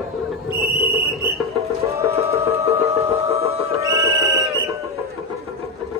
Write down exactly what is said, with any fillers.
(no speech)